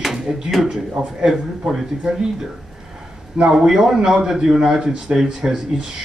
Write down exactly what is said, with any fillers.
a duty of every political leader. Now, we all know that the United States has its